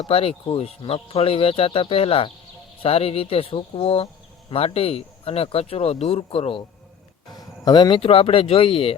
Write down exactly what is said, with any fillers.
વેપારી ખુશ। મગફળી વેચાતા પહેલાં સારી રીતે સૂકવો, માટી અને કચરો દૂર કરો। હવે મિત્રો આપણે જોઈએ